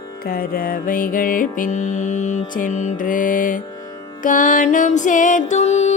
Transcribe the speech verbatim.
கரவைகள் பின் சென்று காணம் சேர்த்தும்